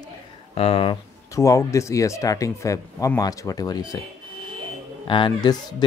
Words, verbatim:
uh, throughout this year, starting Feb or March, whatever you say. And this